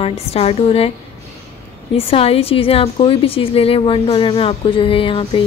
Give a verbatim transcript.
Start हो रहा है। ये सारी चीज़ें आप कोई भी चीज़ ले लें वन डॉलर में आपको जो है यहाँ पे